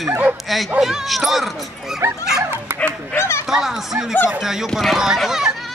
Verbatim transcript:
Egy, start! Talán Szilvi kapta el jobban a rajtot.